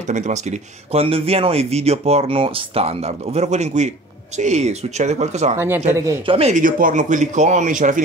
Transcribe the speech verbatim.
maschili, quando inviano i video porno standard, ovvero quelli in cui sì, succede qualcosa. Ma niente cioè, di che. Cioè a me i video porno quelli comici alla fine